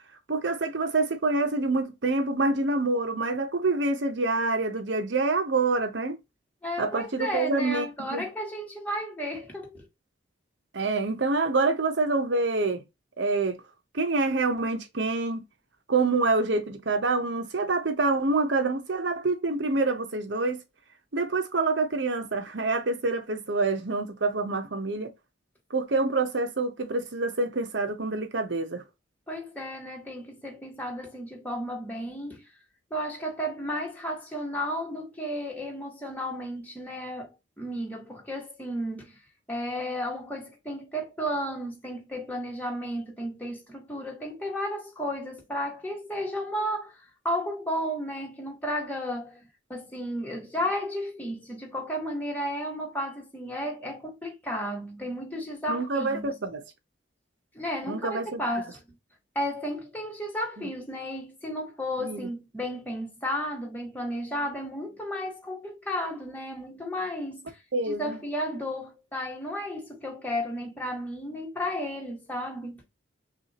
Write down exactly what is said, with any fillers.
Porque eu sei que vocês se conhecem de muito tempo, mas de namoro, mas a convivência diária, do dia a dia é agora, né? É, A pois partir do é, né? Agora casamento. que a gente vai ver. É, então é agora que vocês vão ver é, quem é realmente quem, como é o jeito de cada um, se adaptar um a cada um, se adaptem primeiro a vocês dois, depois coloca a criança, é a terceira pessoa junto para formar a família, porque é um processo que precisa ser pensado com delicadeza. Pois é, né? Tem que ser pensado assim de forma bem, eu acho que até mais racional do que emocionalmente, né, amiga? Porque assim, é uma coisa que tem que ter planos, tem que ter planejamento, tem que ter estrutura, tem que ter várias coisas para que seja uma algo bom, né? Que não traga assim, já é difícil, de qualquer maneira é uma fase assim, é, é complicado, tem muitos Nunca vai ser desafios, fácil, né? Nunca nunca vai vai ser ser fácil. fácil. É, sempre tem os desafios, né? E se não for E assim, bem pensado, bem planejado, é muito mais complicado, né? É muito mais mesmo. desafiador, tá? E não é isso que eu quero, nem pra mim, nem pra ele, sabe?